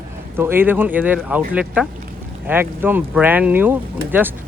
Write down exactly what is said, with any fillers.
তো এই দেখুন এদের আউটলেটটা একদম ব্র্যান্ড নিউ, জাস্ট